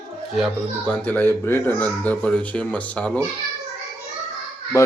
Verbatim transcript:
જે આપણે દુકાનથી લાવીએ બ્રેડ અને અંદર પડ્યો છે મસાલો